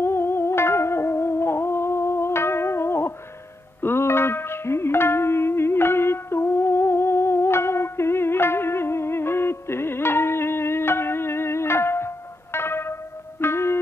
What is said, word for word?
(no speech)